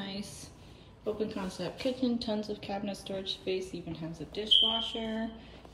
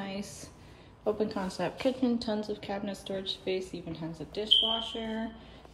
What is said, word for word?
Nice open concept kitchen, tons of cabinet storage space, even has a dishwasher.